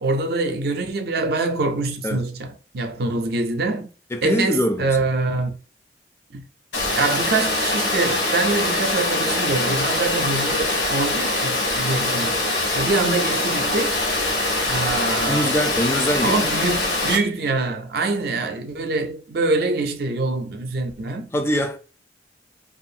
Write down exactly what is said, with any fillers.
Orada da görünce biraz bayağı korkmuştuk Evet. sınıfça yaptığımız gezide. Epey mi Efes, gördün sen? eee, ya birkaç kişi işte ben de birkaç arkadaşım gördüm. Onlar zaten hızlı olduğu için biliyorsunuz. Ya bir anda geçti gitti. Aa, Önünüzden, önünüzden ama geçti. büyük, büyüktü yani. Aynı yani böyle böyle geçti yolun üzerinden. Hadi ya.